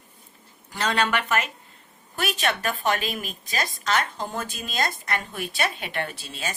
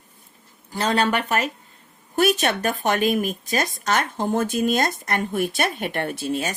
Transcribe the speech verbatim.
Now number five. Which of the following mixtures are homogeneous and which are heterogeneous?